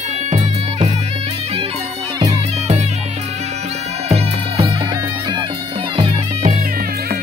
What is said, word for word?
(no speech)